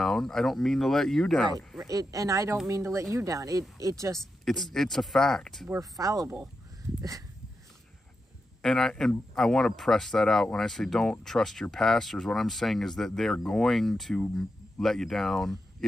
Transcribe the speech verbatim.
I don't mean to let you down. Right. It, and I don't mean to let you down. It it just it's it, it's a fact. We're fallible. and I and I want to press that out when I say don't trust your pastors. What I'm saying is that they're going to let you down